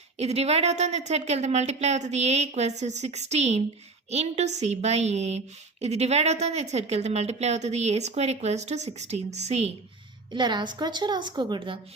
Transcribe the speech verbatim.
ఇది డివైడ్ అవుతుంది, ఇటు సైడ్కి వెళ్తే మల్టిప్లై అవుతుంది. ఏ equals sixteen into C by ఏ. ఇది డివైడ్ అవుతుంది, ఇటు సైడ్కి వెళ్తే మల్టిప్లై అవుతుంది. ఏ square equals to sixteen C. ఇలా రాసుకోవచ్చా రాసుకోకూడదా?